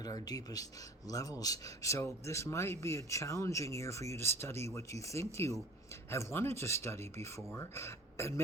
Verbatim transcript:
at our deepest levels. So this might be a challenging year for you to study what you think you have wanted to study before, and